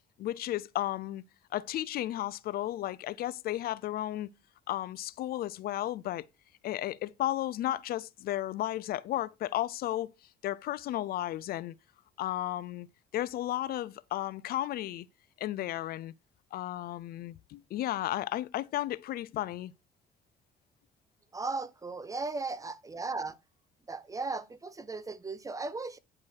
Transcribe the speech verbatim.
which is um, a teaching hospital. Like I guess they have their own um, school as well, but it, it follows not just their lives at work, but also their personal lives. And um, there's a lot of um, comedy in there. And um, yeah, I, I I found it pretty funny. Oh, cool. Yeah, yeah, uh, yeah. That, yeah, people said that it's a good show. I watched.